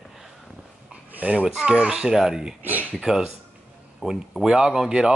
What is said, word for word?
and it would scare the shit out of you, because when we all gonna get